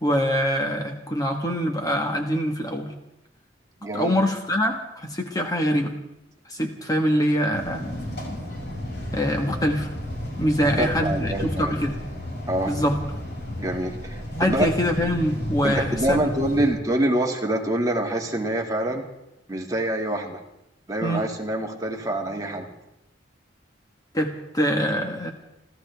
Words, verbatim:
وكنا على طول نبقى قاعدين في الاول. كنت اول مره جميل. شفتها حسيت كده بحاجه غريبه، حسيت فاهم اللي هي آه، مختلفه، مش زي اي مختلف عن حد باقي شفته قبل الحاجات. كده. اه. بالظبط. جميل. خد هاديه بالك، كده فاهم انت كنت دايما وحاسه. تقول لي تقول لي الوصف ده، تقول لي انا بحس ان هي فعلا مش زي اي واحده، دايما بحس ان هي مختلفه عن اي حد. كانت آه،